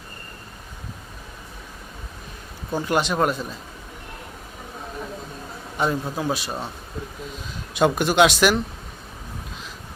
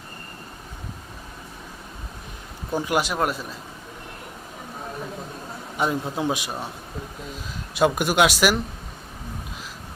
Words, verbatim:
কোন ক্লাসে পড়েছিলে? আমি প্রথম বর্ষ। সব কিছু কাটছেন?